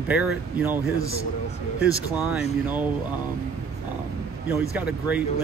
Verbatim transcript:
Barrett, you know, his his climb, you know, um, um, you know, he's got a great